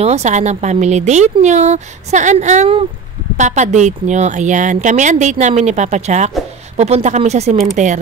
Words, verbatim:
Saan ang family date nyo? Saan ang papa date nyo? Ayan. Kami ang date namin ni Papa Chuck. Pupunta kami sa sementeryo.